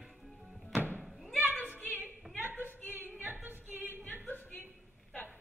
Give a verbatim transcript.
Нетушки, нетушки, нетушки, нетушки. Так,